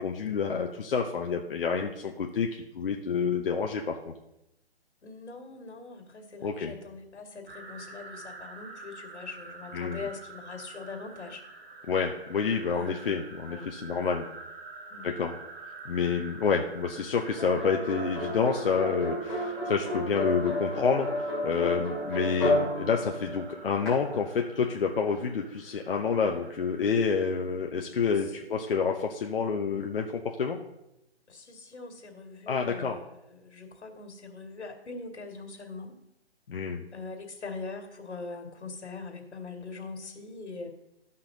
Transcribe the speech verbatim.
rendu à tout ça. Enfin, il y a il y a rien de son côté qui pouvait te déranger, par contre? Non, non, après c'est vrai que OK. j'attendais pas cette réponse-là de sa part non plus, tu vois? Je je m'attendais à Mmh. ce qu'il me rassure davantage. Ouais, oui, bah, en Heu, effet, en effet, voilà. c'est normal. Mmh. D'accord. Mais ouais, bah, c'est sûr que ça va pas être évident, ça, heu, ça je peux bien le le comprendre. Heu, mais là, ça fait donc un an qu'en fait, toi, tu l'as pas revu depuis ces un an-là, donc heu et heu, est-ce que, heu, tu penses qu'elle aura forcément le le même comportement? Si, si, on s'est revus, Ah heu, d'accord. je crois qu'on s'est revus à une occasion seulement, Mmh. heu, à l'extérieur pour, heu, un concert avec pas mal de gens aussi et